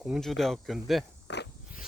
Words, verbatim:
공주대학교인데